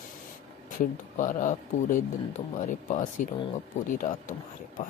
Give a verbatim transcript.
फिर दोबारा पूरे दिन तुम्हारे पास ही रहूँगा, पूरी रात तुम्हारे पास।